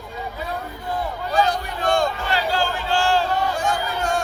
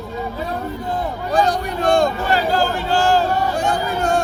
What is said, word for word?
What do we know? What do we know?